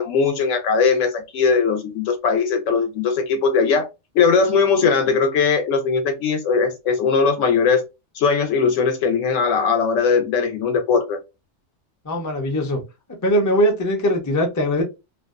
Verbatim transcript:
mucho en academias aquí de los distintos países, de los distintos equipos de allá. Y la verdad es muy emocionante. Creo que los niños de aquí es, es, es uno de los mayores sueños e ilusiones que eligen a la, a la hora de, de elegir un deporte. No, maravilloso. Pedro, me voy a tener que retirar. Te, agrade